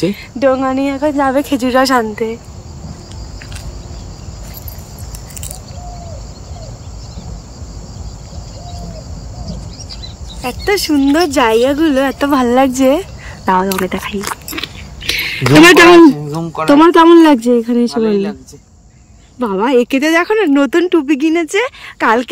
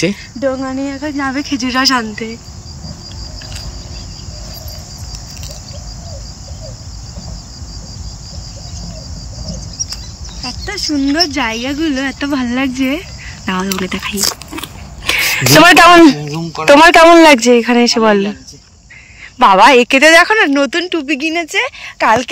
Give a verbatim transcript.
ডোঙানি এখন যাবে খেজুর রস আনতে। এত সুন্দর জায়গাগুলো, এত ভালো লাগছে। দাও তোমাকে দেখাই। তোমার কেমন তোমার কেমন লাগছে এখানে এসে বললো? বাবা একে তো দেখো না, নতুন টুপি কিনেছে কালকে।